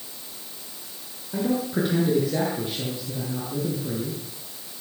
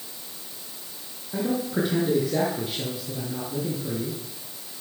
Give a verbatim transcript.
I don't pretend it exactly shows that I'm not living for you.